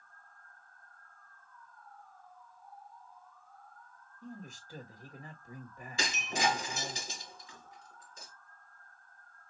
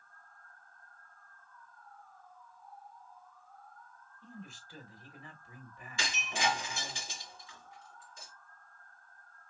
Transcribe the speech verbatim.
He understood that he could not bring back the old house.